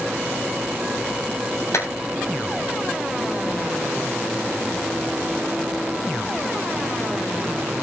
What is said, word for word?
(no speech)